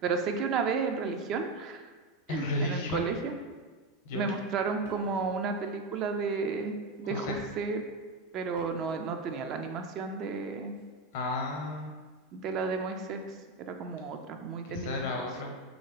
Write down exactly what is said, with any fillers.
Pero sé que una vez en religión, en, en el colegio, yeah. me mostraron como una película de, de José, José pero no, no tenía la animación de, ah. de la de Moisés, era como otra, muy técnica. ¿Esa era otra?